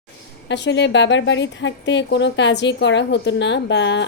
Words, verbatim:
আসলে বাবার বাড়ি থাকতে কোনো কাজই করা হতো না বা